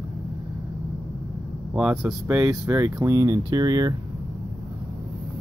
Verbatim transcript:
Lots of space, very clean interior.